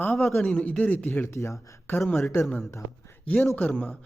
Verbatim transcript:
ಆವಾಗ ನೀನು ಇದೇ ರೀತಿ ಹೇಳ್ತೀಯಾ ಕರ್ಮ ರಿಟರ್ನ್ ಅಂತ. ಏನು ಕರ್ಮ?